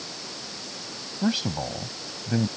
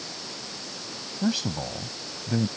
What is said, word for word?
First of all, there